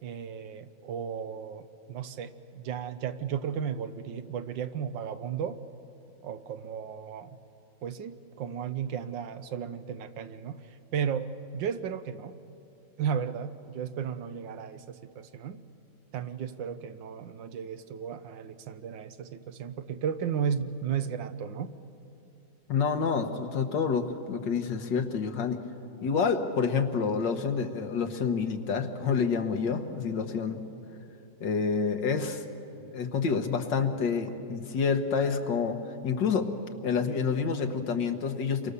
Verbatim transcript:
eh, o no sé, ya, ya yo creo que me volvería, volvería como vagabundo o como, pues sí, como alguien que anda solamente en la calle, ¿no? Pero yo espero que no, la verdad, yo espero no llegar a esa situación. También yo espero que no, no llegues tú, a Alexander, a esa situación, porque creo que no es, no es grato, ¿no? No, no, to- to- todo lo, lo que dices es cierto, Johanny. Igual, por ejemplo, la opción de, eh, la opción militar, como le llamo yo, así la opción eh, es, es contigo, es bastante incierta, es como, incluso en, las- en los mismos reclutamientos, ellos te